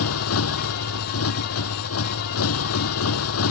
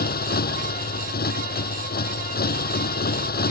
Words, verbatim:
(no speech)